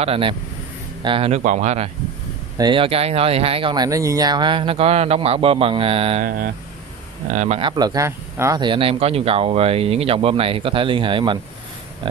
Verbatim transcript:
hết anh em, à, nước bồng hết rồi. Thì ok thôi, thì hai con này nó như nhau ha, nó có đóng mở bơm bằng à, à, bằng áp lực ha. Đó thì anh em có nhu cầu về những cái dòng bơm này thì có thể liên hệ với mình.